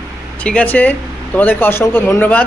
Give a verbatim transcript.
ঠিক আছে, তোমাদেরকে অসংখ্য ধন্যবাদ।